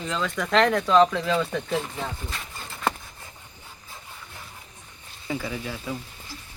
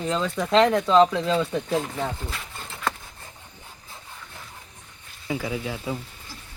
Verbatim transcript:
વ્યવસ્થા થાય ને તો આપણે વ્યવસ્થા કરી જ નાખીએ. ઘરે જતો હું